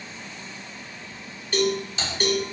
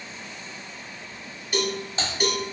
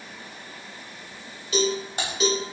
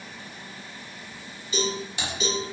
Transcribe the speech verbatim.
(no speech)